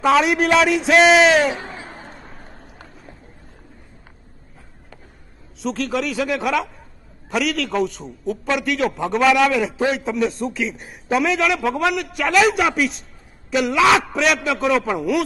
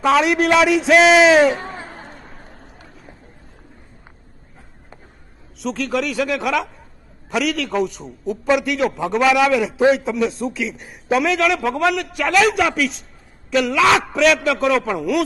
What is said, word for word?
કાળી બિલાડી છે સુખી કરી શકે ખરા? ફરીથી કહું છું, ઉપરથી જો ભગવાન આવે ને તોય તમને સુખી. તમે જાણે ભગવાનને ચેલેન્જ આપીશ કે લાખ પ્રયત્ન કરો પણ હું